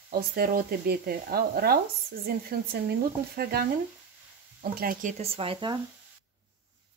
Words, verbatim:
aus der roten Beete raus. Es sind fünfzehn Minuten vergangen und gleich geht es weiter.